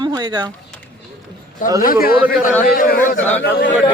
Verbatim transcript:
ਹੋਏਗਾ।